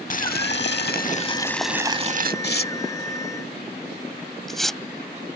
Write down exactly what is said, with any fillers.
(no speech)